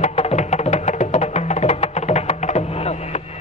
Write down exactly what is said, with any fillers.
(no speech)